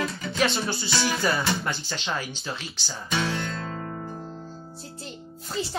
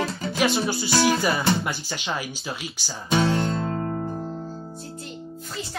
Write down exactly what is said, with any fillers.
Bien sûr sur ce site, Magic Sacha et Mister X. C'était Freestyle.